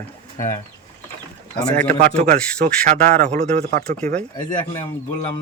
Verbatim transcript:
হ্যাঁ, আচ্ছা একটা পার্থক্য আছে, চোখ সাদা আর হলুদের মধ্যে পার্থক্য কি ভাই? এই যে এখন আমি বললাম